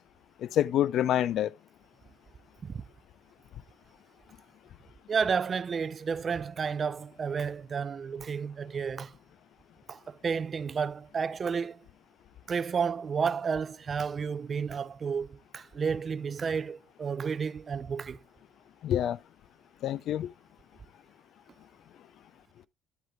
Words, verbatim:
It's a good reminder. Yeah, definitely, it's different kind of away than looking at a, a painting, but actually profound. What else have you been up to lately beside uh, reading and booking? Yeah. Thank you.